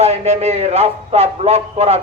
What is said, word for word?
নেমে রাস্তা ব্লক করার